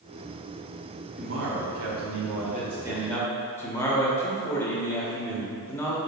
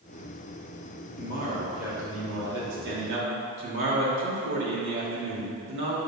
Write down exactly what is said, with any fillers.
Tomorrow, Captain Nemo added, standing up. Tomorrow at two forty in the afternoon, the Nautilus